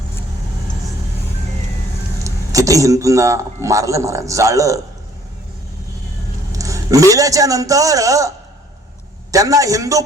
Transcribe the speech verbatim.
किती हिंदूंना मारलं, महाराज जाळलं. मेल्याच्या नंतर त्यांना हिंदू